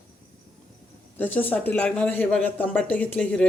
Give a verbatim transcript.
त्याच्यासाठी लागणार हे बघा, तंबाटे घेतले हिरवे